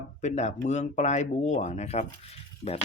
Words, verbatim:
เป็นดาบเมืองปลายบัวนะครับแบบ